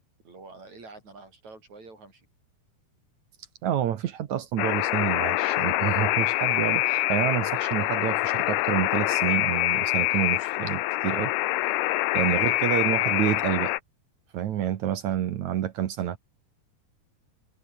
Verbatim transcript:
اللي هو انا ايه اللي قعدنا، انا هشتغل شويه وهمشي. لا هو ما فيش حد اصلا بيقعد سنين يعيش ما فيش حد يقعد. يعني انا ما انصحش ان حد يقعد في شركه اكتر من ثلاث سنين او سنتين ونص، يعني كتير قوي. يعني غير كده الواحد بيتقل بقى. فاهم؟ يعني انت مثلا عندك كام سنه؟